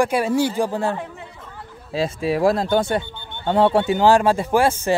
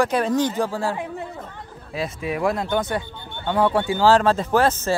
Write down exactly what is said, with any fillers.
que venir yo a poner. Este, bueno, entonces vamos a continuar más después.